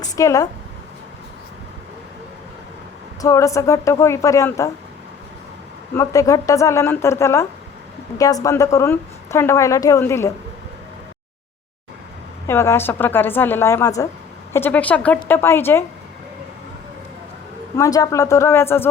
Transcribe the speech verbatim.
Mix केलं थोडंसं घट्ट होईपर्यंत. मग ते घट्ट झाल्यानंतर त्याला गॅस बंद करून थंड व्हायला ठेवून दिलं. हे बघा अशा प्रकारे झालेलं आहे माझं. ह्याच्यापेक्षा घट्ट पाहिजे म्हणजे आपला तो रव्याचा जो